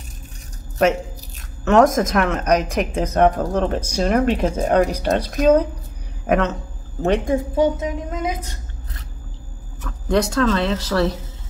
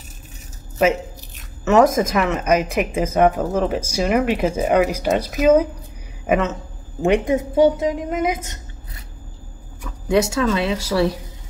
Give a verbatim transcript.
But most of the time I take this off a little bit sooner because it already starts peeling. I don't wait the full thirty minutes. This time I actually